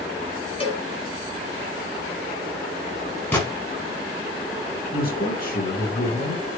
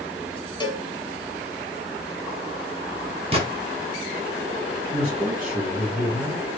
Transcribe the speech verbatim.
He was quite sure that he had never